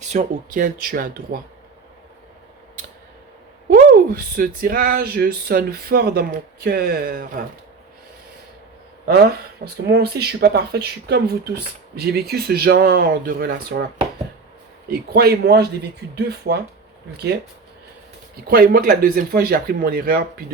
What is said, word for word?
auxquelles tu as droit. Ouh, ce tirage sonne fort dans mon cœur. Hein? Parce que moi aussi, je suis pas parfaite, je suis comme vous tous. J'ai vécu ce genre de relation-là. Et croyez-moi, je l'ai vécu deux fois. Ok? Et croyez-moi que la deuxième fois, j'ai appris de mon erreur. Puis